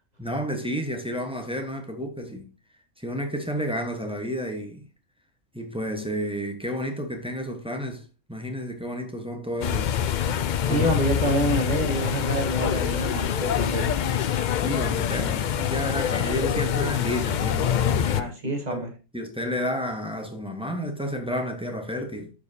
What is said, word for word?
No, hombre, sí, sí, así lo vamos a hacer, no se preocupe, sí. Sí, uno hay que echarle ganas a la vida y, y pues eh, qué bonito que tenga esos planes. Imagínense qué bonitos son todos esos. Sí, hombre, yo también me alegro, yo no sé, no, ahí en P S G. No, ya, ya verá, cuando yo siempre bendice, pues. Así es, hombre. Si usted le da a su mamá, está sembrado en la tierra fértil.